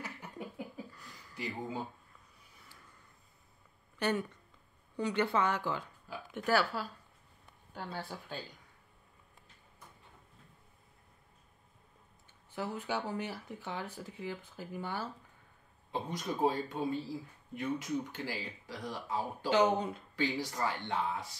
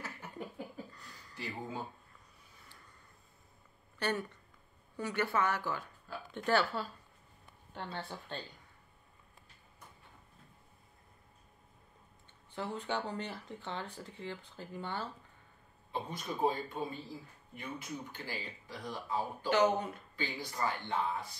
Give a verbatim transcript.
Det er humor. Men hun bliver faret godt. Ja. Det er derfor, der er masser af flag. Så husk at abonnere, det er gratis, og det kan hjælpe os rigtig meget. Og husk at gå ind på min YouTube-kanal, der hedder Outdoor-Lars.